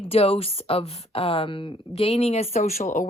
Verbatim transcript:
dose of um, gaining a social awareness